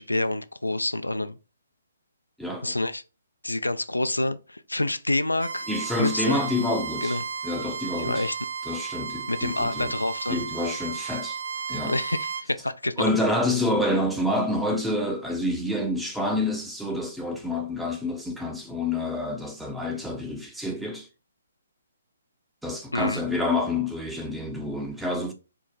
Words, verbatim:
schwer und groß und allem. Ja. Weißt du nicht? Diese ganz große fünf D-Mark. Die fünf D-Mark, die war gut. Genau. Ja, doch, die war gut. Das stimmt. Die, mit die, dem Adler drauf. Die, die war schön fett. Ja. Und dann hattest du aber bei den Automaten heute, also hier in Spanien ist es so, dass du die Automaten gar nicht benutzen kannst, ohne dass dein Alter verifiziert wird. Das kannst du entweder machen, durch indem du ein Perso